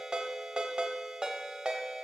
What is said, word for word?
(no speech)